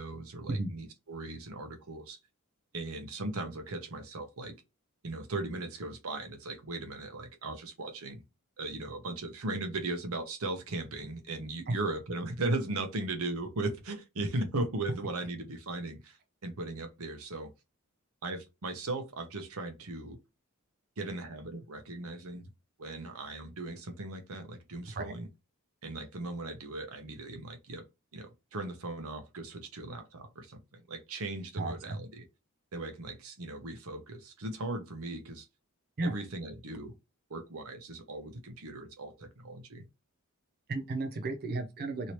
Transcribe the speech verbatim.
those or like Mhm. neat stories and articles. And sometimes I'll catch myself like, you know, thirty minutes goes by and it's like, wait a minute, like I was just watching, uh, you know, a bunch of random videos about stealth camping in Eu- Europe. And I'm like, that has nothing to do with, you know, with what I need to be finding and putting up there. So I've myself, I've just tried to get in the habit of recognizing when I am doing something like that, like doom Right. scrolling. And like the moment I do it, I immediately am like, yep, you know, turn the phone off, go switch to a laptop or something, like change the Gotcha. modality. That way I can like, s- you know, refocus. Cause it's hard for me because Yeah. everything I do work wise is all with the computer. It's all technology. And and that's a great that you have kind of like a